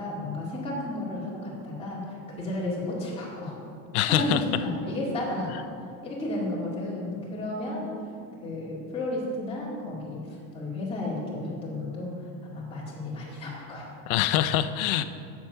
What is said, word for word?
뭔가 생각한 거를 하고 갔다가 그 자리에서 꽃을 받고 이게 싸다 이렇게 되는 거거든. 그러면 그 플로리스트나 거기 너희 회사에 이렇게 오셨던 분도 아마 마진이 많이 나올 거야.